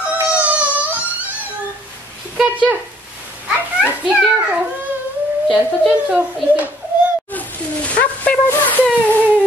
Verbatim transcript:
Pikachu! Just be careful. Gentle, gentle. Ethan. Happy birthday!